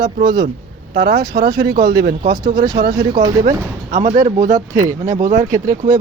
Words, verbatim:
প্রয়োজন তারা সরাসরি কল দিবেন, কষ্ট করে সরাসরি কল দিবেন। আমাদের বোঝাতে মানে বোঝার ক্ষেত্রে খুবই